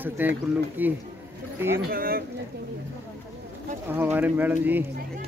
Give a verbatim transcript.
सकते हैं कुल्लू की टीम हमारे मैडम जी